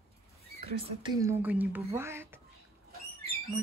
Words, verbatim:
Красоты много не бывает.